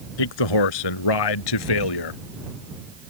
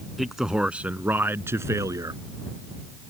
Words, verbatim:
Take the horse and ride to failure.